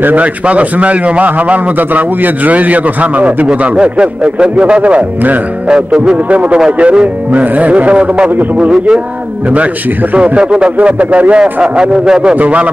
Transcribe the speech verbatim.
Εντάξει, πάντως την άλλη εβδομάδα θα βάλουμε τα τραγούδια της ζωής για το θάνατο, ναι, τίποτα άλλο. Ναι, ξέρεις, ξέρεις ποιο θα ήθελα. Ναι. Ε, το βήθησέ μου το μαχαίρι, ναι, ε, ήθελα να το μάθω και στο μπουζούκι. Εντάξει. Και το πέφτουν τα φύλλα από τα καριά, αν είναι δυνατόν. Το βάλαμε.